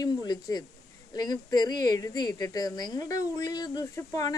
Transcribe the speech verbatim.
വിളിച്ച് അല്ലെങ്കിൽ തെറി എഴുതിയിട്ടിട്ട് നിങ്ങളുടെ ഉള്ളിൽ ദുഷിപ്പാണ്